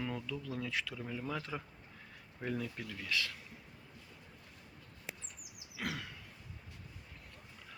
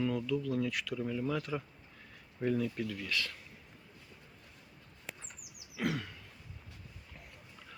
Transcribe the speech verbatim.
Удублення чотири міліметри, вільний підвіс.